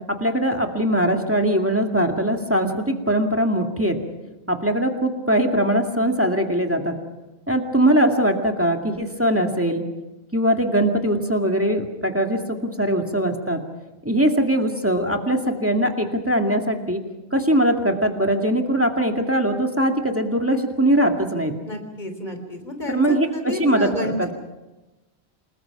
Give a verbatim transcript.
आपल्याकडं आपली महाराष्ट्र आणि इव्हनच भारताला सांस्कृतिक परंपरा मोठी आहेत. आपल्याकडं खूप काही प्रमाणात सण साजरे केले जातात. अ, तुम्हाला असं वाटतं का, की हे सण असेल किंवा ते गणपती उत्सव वगैरे प्रकारचे स खूप सारे उत्सव असतात. हे सगळे उत्सव आपल्या सगळ्यांना एकत्र आणण्यासाठी कशी मदत करतात बरं? जेणेकरून आपण एकत्र आलो तर साहजिकच आहे दुर्लक्षित कुणी राहतच नाहीत. नक्कीच, नक्कीच. मग तर मग हे त्याच्यातलं कशी तेच ना मदत करतात? गणपती